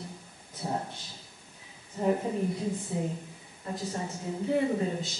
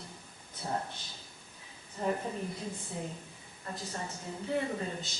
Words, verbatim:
touch. So hopefully you can see I've just added in a little bit of a